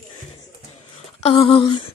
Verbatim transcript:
Um...